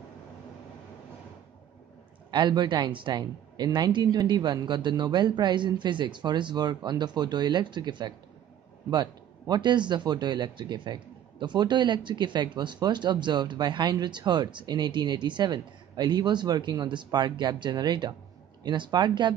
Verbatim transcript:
Albert Einstein, in nineteen twenty-one, got the Nobel Prize in Physics for his work on the photoelectric effect. But what is the photoelectric effect? The photoelectric effect was first observed by Heinrich Hertz in eighteen eighty-seven while he was working on the spark gap generator. In a spark gap